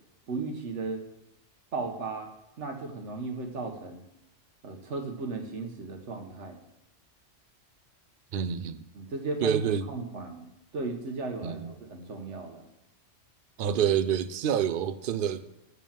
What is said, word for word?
不预期的爆发，那就很容易会造成呃车子不能行驶的状态。嗯嗯，这些风险控管对于自驾游来说是很重要的。啊，对对对，自驾游真的